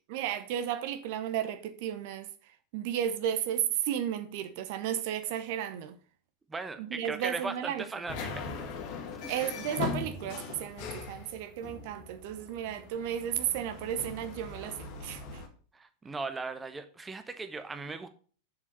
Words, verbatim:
Mira, yo esa película me la repetí unas diez veces sin mentirte, o sea, no estoy exagerando. Bueno, y Diez creo que eres veces me la bastante vi. fanática. Es de esa película especialmente, o sea, en serio que me encanta. Entonces, mira, tú me dices escena por escena, yo me la sé. No, la verdad, yo, fíjate que yo, a mí me gusta.